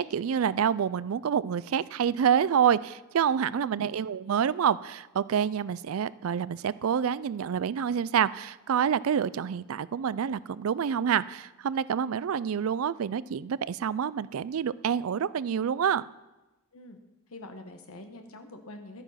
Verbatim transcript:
kiểu như là, đau buồn mình muốn có một người khác thay thế thôi, chứ hông hẳn là mình đang yêu người mới, đúng hông? Ô kê nha, mình sẽ, gọi là, mình sẽ cố gắng nhìn nhận lại bản thân xem sao, coi á là cái lựa chọn hiện tại của mình á là còn đúng hay hông ha. Hôm nay cảm ơn bạn rất là nhiều luôn á, vì nói chuyện với bạn xong á, mình cảm giác được an ủi rất là nhiều luôn á. Ừm, hy vọng là bạn sẽ nhanh chóng vượt qua những cái